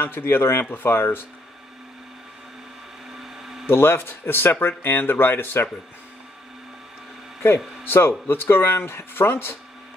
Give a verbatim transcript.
to the other amplifiers. The left is separate and the right is separate. Okay, so let's go around front